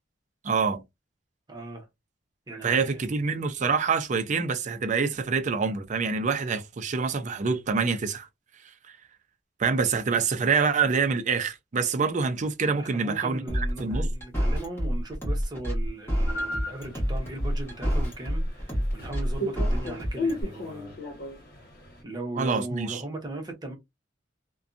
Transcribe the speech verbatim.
اه. اه. يعني فهي في الكتير منه الصراحه شويتين، بس هتبقى ايه سفريه العمر، فاهم؟ يعني الواحد هيخش له مثلا في حدود تمانية تسعة، فاهم؟ بس هتبقى السفريه بقى اللي هي من الاخر، بس برضو هنشوف كده، ممكن احنا نبقى نحاول ممكن نجيب حاجه في النص. نكلمهم ونشوف بس هو الافرج بتاعهم ايه، البادجت بتاعتهم كام، ونحاول نظبط الدنيا على كده يعني. هو لو خلاص لو لو ماشي. هم تمام في التم